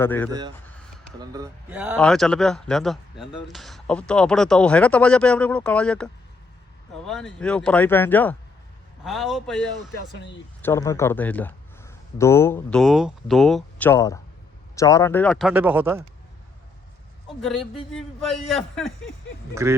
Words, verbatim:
ਦੇਖਦਾ ਸਿਲੰਡਰ ਆਹ ਚੱਲ ਪਿਆ ਲਿਆਂਦਾ ਲਿਆਂਦਾ ਅਬ ਤਾਂ ਆਪਣਾ ਤਾਂ ਉਹ ਹੈਗਾ ਤਵਾ ਜਿਹਾ ਪਿਆ ਆਪਣੇ ਕੋਲ ਕਾਲਾ ਜਿਹਾ ਇੱਕ ਤਵਾ ਨਹੀਂ ਇਹ ਉੱਪਰ ਆਈ ਪੈਣ ਜਾ ਹਾਂ ਉਹ ਪਿਆ ਉੱਤੇ ਆਸਣੀ ਜੀ ਚੱਲ ਮੈਂ ਕਰਦਾ ਹਿੱਲਾ ਦੋ ਦੋ ਦੋ ਚਾਰ ਚਾਰ ਅੰਡੇ ਅੱਠ ਅੰਡੇ ਬਹੁਤ ਹੈ ਉਹ ਗਰੇਵੀ ਜੀ ਵੀ ਪਾਈ ਆਪਣੀ